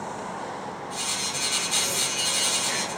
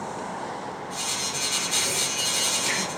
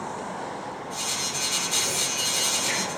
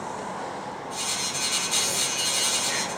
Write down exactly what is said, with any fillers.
(no speech)